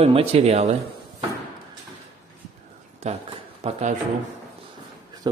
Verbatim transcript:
Материалы. Так, покажу.